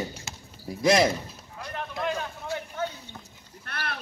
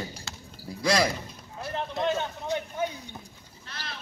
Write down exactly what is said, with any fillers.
Rồi.